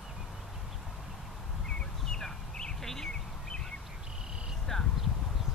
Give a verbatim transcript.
Let's stop. Katie? Stop.